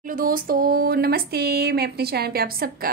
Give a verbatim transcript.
Hello दोस्तों, नमस्ते। मैं अपने चैनल पे आप सबका